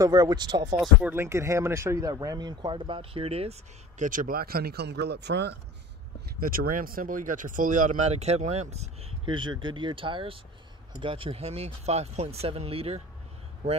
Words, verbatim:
Over at Wichita Falls Ford Lincoln. Hey, I'm going to show you that Ram you inquired about. Here it is. Got your black honeycomb grill up front. Got your Ram symbol. You got your fully automatic headlamps. Here's your Goodyear tires. I got your Hemi five point seven liter Ram